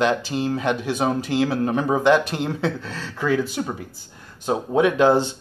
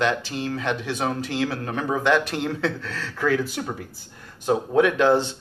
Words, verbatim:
that team had his own team, and a member of that team created Super Beats. So what it does